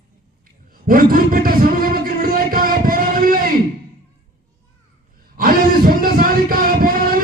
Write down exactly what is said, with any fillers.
ஒரு குறிப்பிட்ட சமூக மக்கள் விடுதலைக்காக போராடவில்லை, அல்லது சொந்த சாதிக்காக போராடவில்லை.